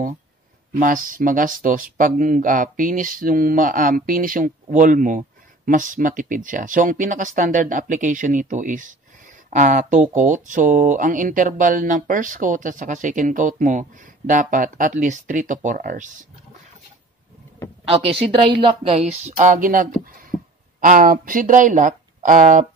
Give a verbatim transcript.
mas magastos. Pag uh, finish yung um, finish yung wall mo, mas matipid siya. So ang pinaka standard na application nito is uh, two coat. So ang interval ng first coat at saka second coat mo dapat at least three to four hours. Okay, si dry lock guys, uh, ginag uh, si dry lock uh,